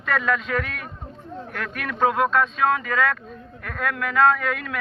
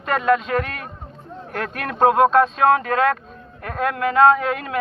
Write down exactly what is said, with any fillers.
L'Algérie est une provocation directe et une menace